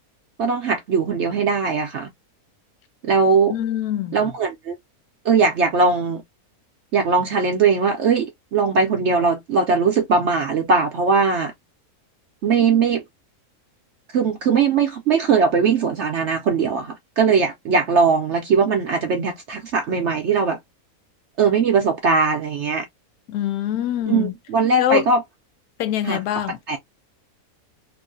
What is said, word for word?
ก็ต้องหัดอยู่คนเดียวให้ได้อะค่ะ แล้ว อืแล้วม เหมือน เออ อยาก อยากลอง อยากลอง challenge ตัวเองว่า เฮ้ย ลองไปคนเดียวเรา เราจะรู้สึกประหม่าหรือเปล่า? เพราะว่า ไม่ ไม่ คือ คือไม่ ไม่ ค ไม่เคยออกไปวิ่งสวนสาธารณะคนเดียวอะค่ะ ก็เลยอยาก อยากลอง แล้วคิดว่ามันอาจจะเป็นทัก ทักษะใหม่ ๆ ที่เราแบบ เออ ไม่มีประสบการณ์ อะไรอย่างเงี้ย อืม อืม วันแรแลก้วไปก็ เป็นยังคไง่ะ บ้าก็แง? ปลก ๆ